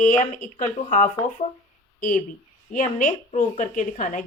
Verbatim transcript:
A M equal to half of A B, ये हमने prove करके दिखाना है।